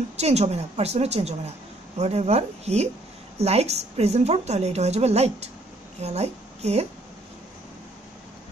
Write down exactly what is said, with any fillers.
Change হবে না, পার্সনে change হবে না। What ever he likes present form, তাহলে এটা হয়ে যাবে লাইকড, এল আই কে